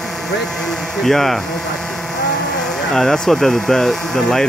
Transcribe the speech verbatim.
Yeah. Uh, that's what the the the light.